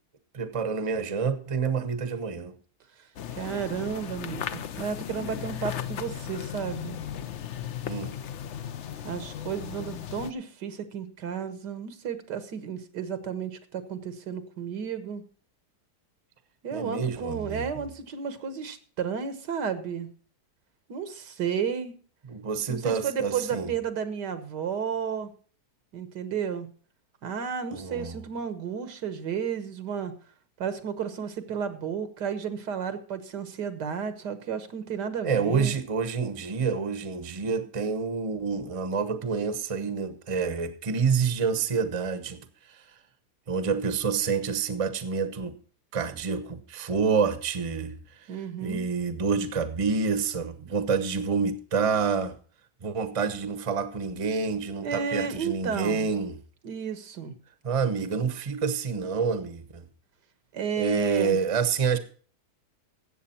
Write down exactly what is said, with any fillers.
preparando minha janta e minha marmita de amanhã. Caramba, amigo. Ah, eu tô querendo bater um papo com você, sabe? Hum. As coisas andam tão difíceis aqui em casa. Não sei o que tá, assim, exatamente o que está acontecendo comigo. É Eu ando mesmo, com. É, eu amiga. ando sentindo umas coisas estranhas, sabe? Não sei. Não Você tá sei se foi depois da assim. perda da minha avó, entendeu? Ah, não sei, eu sinto hum, uma angústia às vezes, uma. Parece que meu coração vai ser pela boca, aí já me falaram que pode ser ansiedade, só que eu acho que não tem nada a É, ver. hoje, hoje em dia, hoje em dia tem um- uma nova doença aí, né? É, crises de ansiedade, onde a pessoa sente assim batimento cardíaco forte, Uhum. e dor de cabeça, vontade de vomitar, vontade de não falar com ninguém, de não estar É, perto de então, ninguém. isso. Ah, amiga, não fica assim não, amiga. É, É, assim,